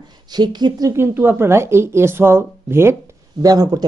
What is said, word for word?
সেক্ষেত্রে কিন্তু আপনারা এই এসলভেট ব্যবহার করতে